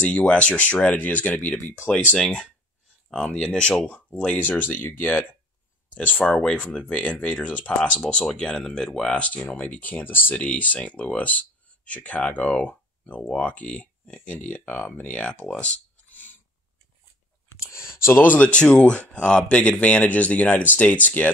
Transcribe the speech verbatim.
the U S, your strategy is going to be to be placing um, the initial lasers that you get as far away from the invaders as possible. So again, in the Midwest, you know, maybe Kansas City, Saint Louis, Chicago, Milwaukee, India, uh, Minneapolis. So those are the two uh, big advantages the United States gets.